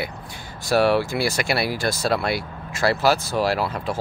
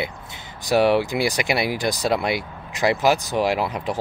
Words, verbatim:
So give me a second, I need to set up my tripod so I don't have to hold